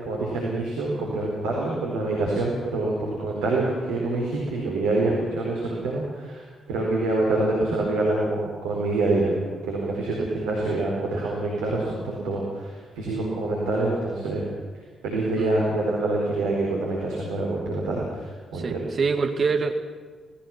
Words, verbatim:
como dije al inicio, complementarlo con la meditación por documentales que tú me dijiste y que ya había escuchado sobre el tema. Creo que voy a tratar de desarrollarlo con mi día a día, que los beneficios del gimnasio ya hemos dejado muy claros, son tanto físicos como mentales, entonces feliz de ya tener la tranquilidad que con la meditación no la voy a tratar. Sí, sí, cualquier